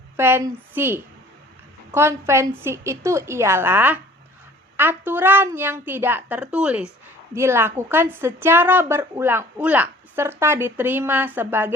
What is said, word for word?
konvensi. Konvensi itu ialah aturan yang tidak tertulis, dilakukan secara berulang-ulang, serta diterima sebagai